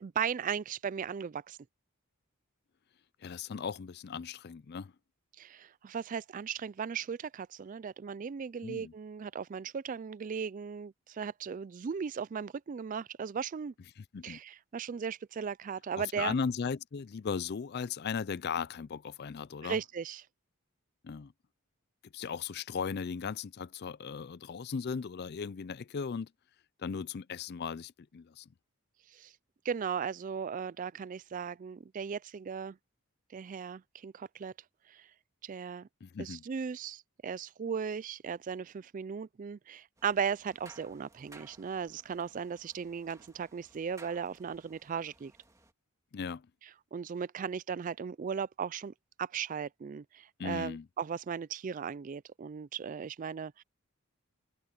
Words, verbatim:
Bein eigentlich bei mir angewachsen. Ja, das ist dann auch 'n bisschen anstrengend, ne? Ach, was heißt anstrengend? War 'ne Schulterkatze, ne? Der hat immer neben mir Mhm. gelegen, hat auf meinen Schultern gelegen, der hat, äh, Zoomies auf meinem Rücken gemacht. Also, war schon war schon 'n sehr spezieller Kater, aber Auf der der anderen Seite lieber so als einer, der gar keinen Bock auf einen hat, oder? Richtig. Ja. Gibt's ja auch so Streuner, die 'n ganzen Tag zu äh, draußen sind oder irgendwie in der Ecke und dann nur zum Essen mal sich blicken lassen. Genau, also, äh, da kann ich sagen, der jetzige, der Herr King Kotelett, der ist süß, er ist ruhig, er hat seine fünf Minuten, aber er ist halt auch sehr unabhängig, ne? Also, es kann auch sein, dass ich den den ganzen Tag nicht sehe, weil er auf 'ner anderen Etage liegt. Ja. Und somit kann ich dann halt im Urlaub auch schon abschalten, äh, Mhm. auch was meine Tiere angeht. Und, äh, ich meine